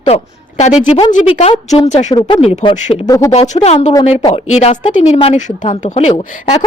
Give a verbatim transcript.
তাদের জীবন জীবিকা জুম চাষের উপর নির্ভরশীল। বহু বছরের আন্দোলনের পর এই রাস্তাটি নির্মাণের সিদ্ধান্ত হলেও এখন